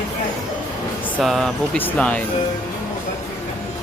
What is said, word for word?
sa Bobby's Line.